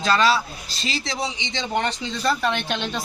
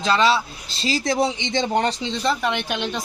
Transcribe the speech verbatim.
যারা শীত এবং ঈদের বোনাস নিতে চান তারা এই চ্যানেলটা